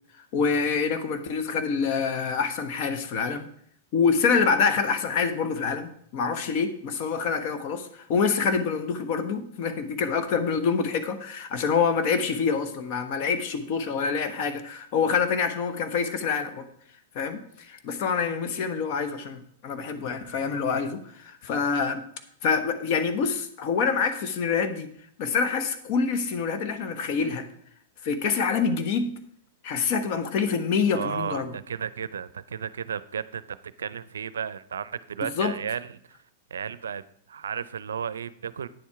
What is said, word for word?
وإيناكو مارتينيز خد ال- احسن حارس في العالم. والسنه اللي بعدها خد احسن حارس برضه في العالم، معرفش ليه بس هو خدها كده وخلاص. وميسي خد البلندوكي برضه دي كانت اكتر بلندور مضحكه، عشان هو ما تعبش فيها اصلا، ما, ما لعبش بطوشه ولا لعب حاجه. هو خدها تاني عشان هو كان فايز كاس العالم برضه، فاهم. بس طبعا يعني ميسي يعمل اللي هو عايزه عشان انا بحبه يعني، فيعمل اللي هو عايزه. ف ف يعني بص، هو انا معاك في السيناريوهات دي، بس انا حاسس كل السيناريوهات اللي احنا نتخيلها في كاس العالم الجديد حاسسها هتبقى مختلفه مية وتمانين اه ده درجه. كده كده ده كده كده بجد، انت بتتكلم في ايه بقى؟ انت عندك دلوقتي بالظبط. عيال عيال بقت عارف اللي هو ايه، بياكل